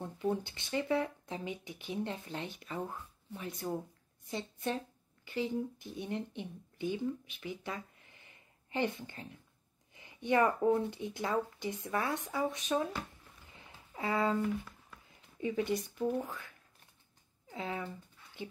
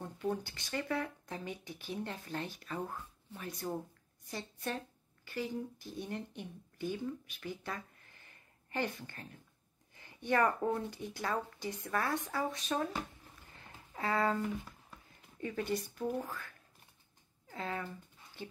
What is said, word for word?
und bunt geschrieben, damit die Kinder vielleicht auch mal so Sätze kriegen, die ihnen im Leben später helfen können. Ja, und ich glaube, das war es auch schon ähm, über das Buch. Ähm,